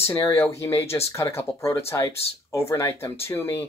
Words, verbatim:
scenario, he may just cut a couple prototypes, overnight them to me,